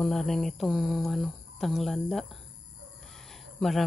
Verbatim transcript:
na rin itong ano, tanglanda. Marami